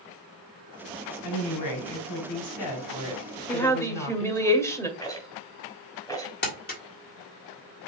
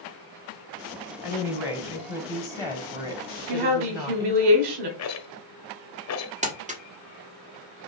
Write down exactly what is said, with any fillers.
At any rate, it will be said for it. You have the humiliation of it.